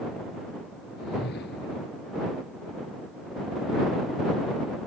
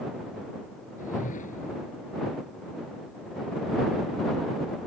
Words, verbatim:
(no speech)